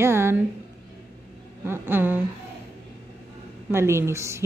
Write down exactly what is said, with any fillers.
Yan. Uh-uh. Malinis